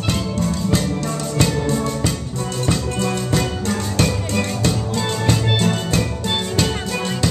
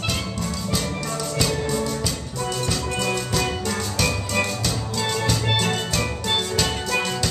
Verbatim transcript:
(no speech)